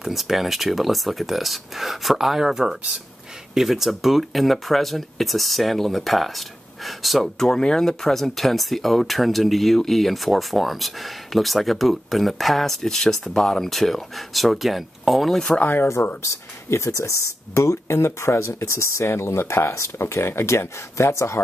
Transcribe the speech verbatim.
in Spanish too, but let's look at this. For I R verbs, if it's a boot in the present, it's a sandal in the past. So, dormir in the present tense, the O turns into U E in four forms. It looks like a boot, but in the past, it's just the bottom two. So again, only for I R verbs. If it's a boot in the present, it's a sandal in the past. Okay? Again, that's a hard